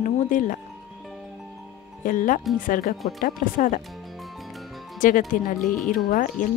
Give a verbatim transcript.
ಎನ್ನುವುದಿಲ್ಲ. ಎಲ್ಲ ನಿಸರ್ಗ ಕೊಟ್ಟ ಪ್ರಸಾದ. ಜಗತ್ತಿನಲ್ಲಿ ಇರುವ ಎಲ್ಲ